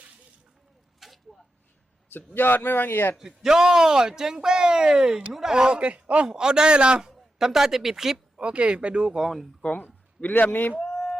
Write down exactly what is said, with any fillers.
สุดยอดไหมบางเอียดสุดยอดเจ๋งเป้งรู้ได้โอเคโอ้เอาได้แล้วทำตาจะปิดคลิปโอเคไปดูของของวิลเลียมนี้